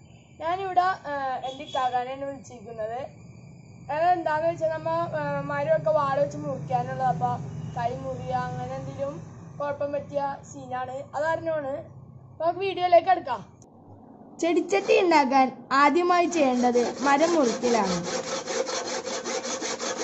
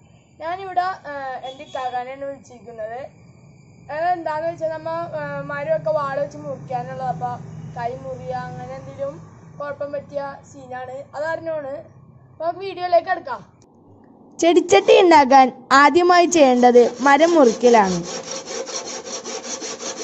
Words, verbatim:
ഞാനിവിടെ എൻ്റെ ഇക്കാക്കാനെയാണ് വിളിച്ചിരിക്കുന്നത്. എന്താണെന്ന് വെച്ചാൽ നമ്മൾ മരമൊക്കെ വാഴ വെച്ച് മുറിക്കാനുള്ളത്. അപ്പോൾ കൈ മുറിയുക അങ്ങനെ എന്തെങ്കിലും കുഴപ്പം പറ്റിയ സീനാണ്, അതറിഞ്ഞാണ്. അപ്പോൾ നമുക്ക് വീഡിയോയിലേക്ക് എടുക്കാം. ചെടിച്ചട്ടി ഉണ്ടാക്കാൻ ആദ്യമായി ചെയ്യേണ്ടത് മരം മുറിക്കലാണ്.